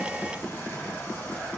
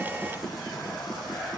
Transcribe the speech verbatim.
(no speech)